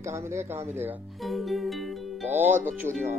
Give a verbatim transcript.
कहाँ मिलेगा कहाँ मिलेगा, बहुत बकचोदी।